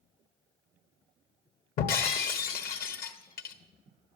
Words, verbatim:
(no speech)